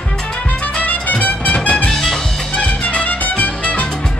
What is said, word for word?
(no speech)